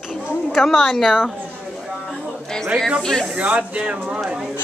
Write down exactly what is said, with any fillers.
Come on now. Make up your goddamn mind.